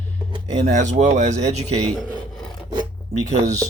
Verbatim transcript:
and as well as educate, because